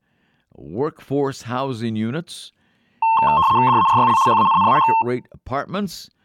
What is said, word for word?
workforce housing units, uh, three hundred twenty-seven market rate apartments,